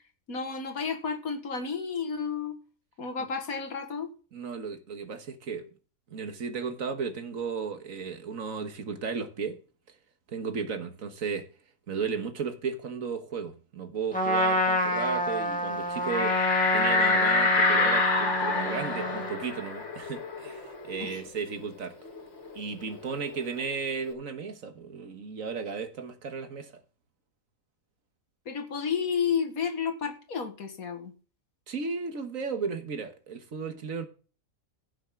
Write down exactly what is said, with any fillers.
No, no vayas a jugar con tu amigo, como para pasar el rato. No, lo, lo que pasa es que, yo no sé si te he contado, pero tengo eh, una dificultad en los pies. Tengo pie plano, entonces me duelen mucho los pies cuando juego. No puedo jugar tanto rato y cuando chico tenía más aguante, pero ahora que estoy un poco más grande, un poquito nomás, eh, se dificulta harto. Y ping-pong hay que tener una mesa, po, y ahora cada vez están más caras las mesas. Pero podí ver los partidos, aunque sea. Po. Sí, los veo, pero mira, el fútbol chileno